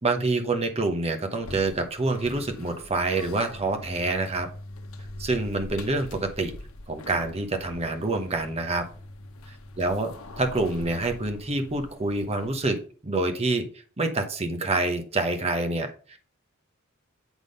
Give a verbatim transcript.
บางทีคนในกลุ่มเนี่ยก็ต้องเจอกับช่วงที่รู้สึกหมดไฟหรือว่าท้อแท้นะครับซึ่งมันเป็นเรื่องปกติของการที่จะทำงานร่วมกันนะครับแล้วถ้ากลุ่มเนี่ยให้พื้นที่พูดคุยความรู้สึกโดยที่ไม่ตัดสินใครใจใครเนี่ย